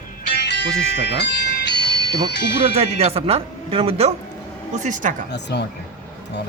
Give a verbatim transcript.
পঁচিশ টাকা। এবং উপরের যে আইডিটা আছে আপনার, এটার মধ্যেও পঁচিশ টাকা। আসসালামু আলাইকুম।